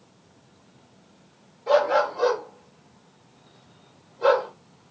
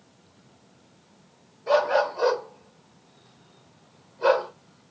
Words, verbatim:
(no speech)